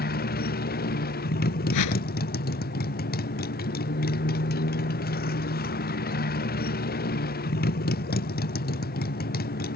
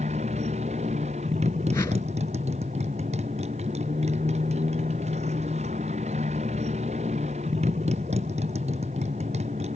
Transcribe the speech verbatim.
(no speech)